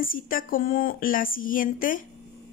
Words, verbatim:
cita como la siguiente.